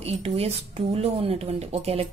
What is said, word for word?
ఈ two yes two లో ఉన్నటువంటి ఒక